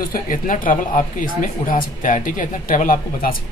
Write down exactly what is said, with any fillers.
दोस्तों इतना ट्रैवल आपके इसमें उठा सकता है, ठीक है, इतना ट्रैवल आपको बता सकता है।